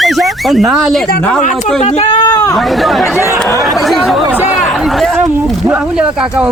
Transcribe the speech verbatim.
પૈસા પણ ના લે ના હોય તો પૈસા પૈસા કાકા